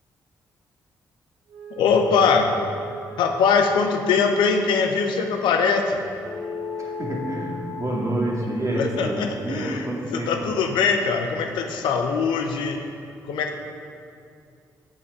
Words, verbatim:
Opa! Rapaz, quanto tempo, hein? Quem é vivo sempre aparece. Boa noite. E aí, seu Cristiano? Quanto Você tá tempo? tudo bem, cara? Como é que tá de saúde? Como é que